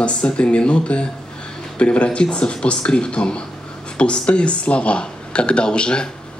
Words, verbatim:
С этой минуты превратится в постскриптум, в пустые слова, когда уже